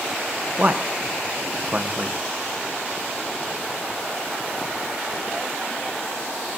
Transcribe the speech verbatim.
What? One, please.